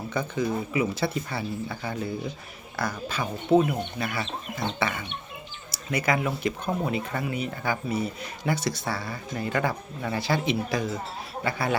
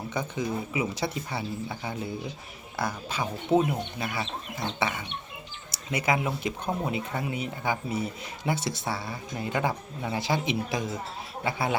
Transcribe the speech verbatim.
ก็คือกลุ่มชาติพันธุ์นะคะหรือเผ่าปู้หนงนะคะต่างๆในการลงเก็บข้อมูลในครั้งนี้นะครับมีนักศึกษาในระดับนานาชาติอินเตอร์นะคะ